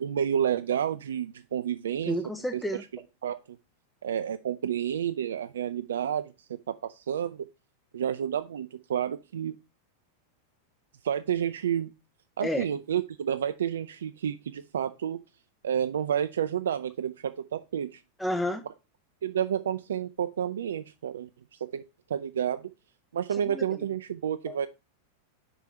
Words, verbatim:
um meio legal de, de convivência. Sim, com certeza. Que, de fato, é, é, compreende a realidade que você está passando, já ajuda muito. Claro que vai ter gente... Assim, é. eu digo, vai ter gente que, que de fato, é, não vai te ajudar, vai querer puxar teu tapete. Uhum. E deve acontecer em qualquer ambiente, cara. A gente só tem que estar ligado. Mas também Sim, vai ter muita gente boa que vai